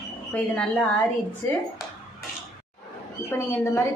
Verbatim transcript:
இப்போ இது நல்லா ஆறிடுச்சு. இப்போ நீங்கள் இந்த மாதிரி